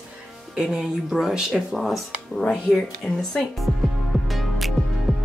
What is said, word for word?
and then you brush and floss right here in the sink.